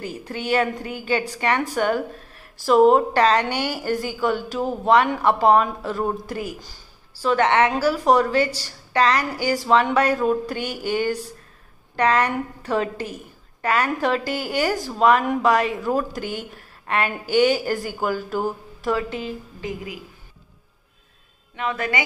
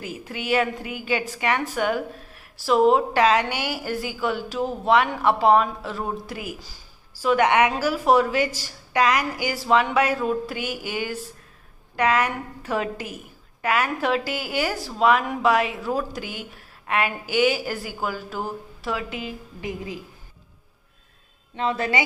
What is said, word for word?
three. three and three gets cancelled. So tan A is equal to one upon root three. So the angle for which tan is one by root three is tan thirty. Tan thirty is one by root three and A is equal to thirty degree. Now the next